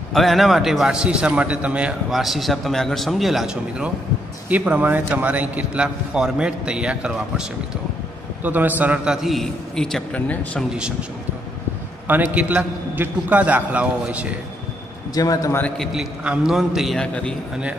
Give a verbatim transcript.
હવે આના માટે વાર્ષિક હિસાબ માટે તમે વાર્ષિક હિસાબ તમે આગળ સમજેલા છો મિત્રો, એ પ્રમાણે તમારે અહીં કેટલાક ફોર્મેટ તૈયાર કરવા પડશે મિત્રો, તો તમે સરળતાથી એ ચેપ્ટરને સમજી શકશો મિત્રો. અને કેટલાક જે ટૂંકા દાખલાઓ હોય છે જેમાં તમારે કેટલીક આમનોંધ તૈયાર કરી અને